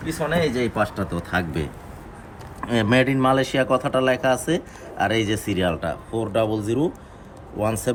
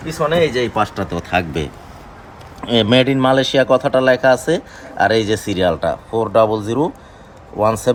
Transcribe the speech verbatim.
পিছনে এই যে এই পাঁচটা তো থাকবে, মেড ইন মালয়েশিয়া কথাটা লেখা আছে, আর এই যে সিরিয়ালটা four double zero one seven